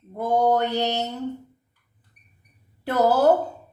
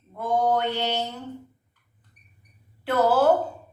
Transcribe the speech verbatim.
going to